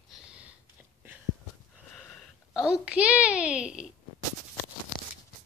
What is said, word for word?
Okay.